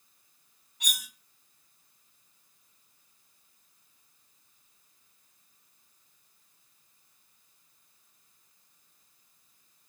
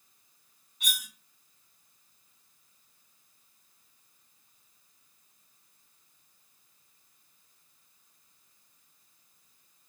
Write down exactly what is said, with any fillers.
(no speech)